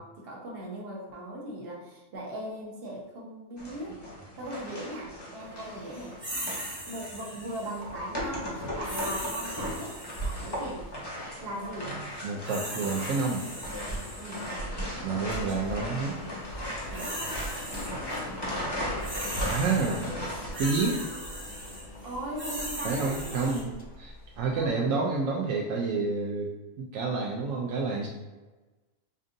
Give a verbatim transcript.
thì có câu này nhưng mà khó thì là là em sẽ không biết. Câu này dễ này, em câu này dễ này. Một vật vừa bằng tám năm là gì? Một vật vừa cái năm. Nó là nó. À, cái gì? Phải không? Không. À, cái này em đoán em đoán thiệt tại vì cả làng đúng không? Cả làng